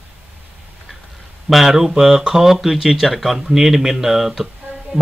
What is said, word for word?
bà rùa khó cứ chia chặt con phê để mình